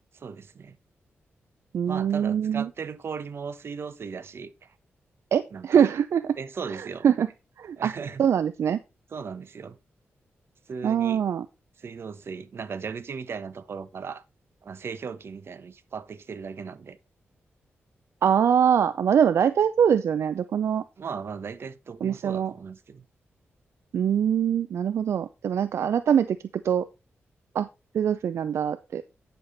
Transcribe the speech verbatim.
そうですね。うーまあただ使っん。てる氷も水道水だし、えなんか、え、そうですよ。あ、そうなんですね。そうなんですよ。普あ通にあ、水道水、なんか蛇口みたいなところから、まあ、製氷機みたいなのに引っ張ってきてるだけなんで、ああ、まあでも大体そうですよね。どこのまあまあ大体どおこもそうだと思店も。いますけど。うーん、なるほど。でもなんか改めて聞くと、あ、水道水なんだって